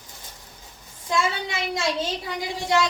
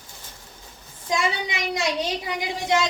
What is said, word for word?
seven nine nine, eight hundred में जा